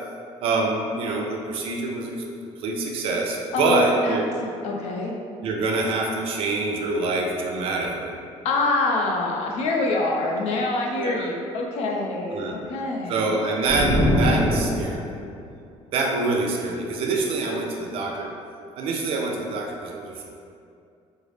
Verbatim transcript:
Um, you know, the procedure was a complete success, but Oh, that's okay. you're gonna have to change your life dramatically. Ah, here we are. Now I hear Yeah. you. Okay, Mhm. okay. So, and that that scared me. That really scared me 'cause initially I went to the doctor initially I went to the doctor 'cause it was a flu.